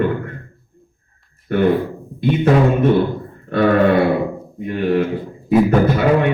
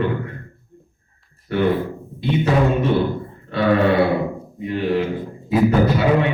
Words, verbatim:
so ಈ ತರ ಒಂದು ಈ ಧಾರಾವಾಹಿ